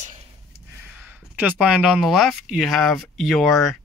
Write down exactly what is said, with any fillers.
Just behind on the left, you have your